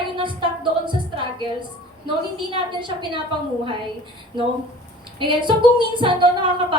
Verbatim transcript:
Tayo na-stuck doon sa struggles, no? Hindi natin siya pinapamuhay, no? Ayan. So kung minsan, no, nakakapagod